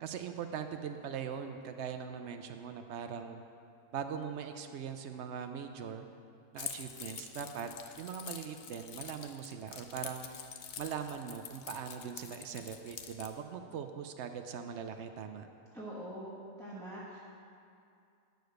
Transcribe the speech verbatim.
Kasi importante din pala yun, kagaya ng na-mention mo na parang bago mo ma-experience yung mga major na achievements, dapat yung mga maliliit din, malaman mo sila or parang malaman mo kung paano din sila i-celebrate, di ba? Huwag mag-focus kaagad sa malalaki, tama? Oo, tama.